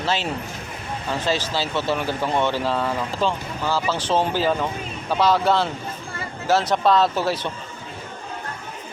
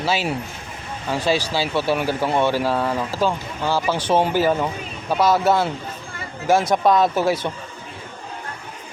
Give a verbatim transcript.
nine. Ang size nine po ito ng ganitong ori na ano. Ito, mga pang zombie ano. Napagaan. Gaan sa pato guys oh.